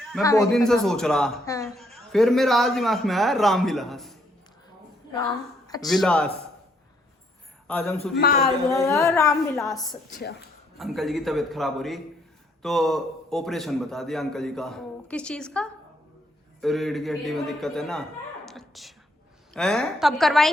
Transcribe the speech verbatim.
मैं बहुत दिन से सोच रहा हाँ। फिर मेरा आज दिमाग में आया राम विलास। राम अच्छा। विलास आज हम सुजीत राम विलास। अच्छा अंकल जी की तबीयत खराब हो रही तो ऑपरेशन बता दिया अंकल जी का। ओ, किस चीज का? रीढ़ की हड्डी में दिक्कत है ना। अच्छा है? तब करवाएंगे।